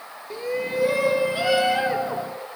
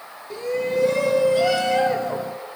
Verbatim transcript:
(no speech)